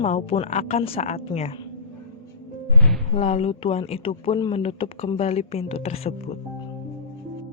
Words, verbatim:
maupun akan saatnya. Lalu tuan itu pun menutup kembali pintu tersebut.